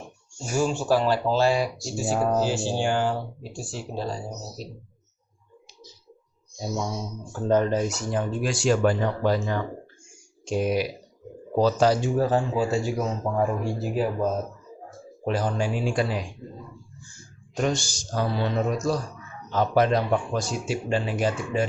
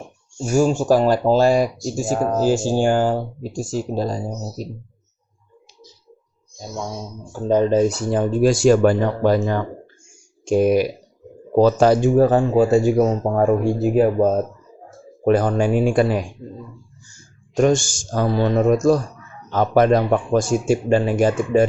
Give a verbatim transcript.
Zoom suka nge-lag, itu sih ya sinyal, itu sih kendalanya mungkin. Emang kendala dari sinyal juga sih ya, banyak-banyak kayak kuota juga kan, kuota juga mempengaruhi juga buat kuliah online ini kan ya. Terus um, menurut lo apa dampak positif dan negatif dari